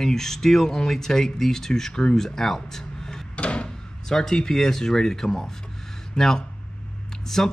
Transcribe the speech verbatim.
and you still only take these two screws out. So our T P S is ready to come off. Now, something